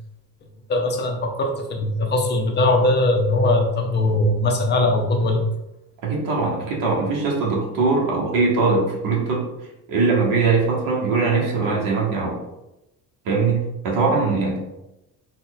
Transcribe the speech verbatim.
انت مثلا فكرت في التخصص بتاعه ده ان هو تاخده مثلا اعلى او قدوه ليك؟ اكيد طبعا، اكيد طبعا، مفيش يا اسطى دكتور او اي طالب في كليه الطب الا لما بيجي عليه فتره يقول انا نفسي ابقى زي مجدي يعقوب. فاهمني؟ فطبعا يعني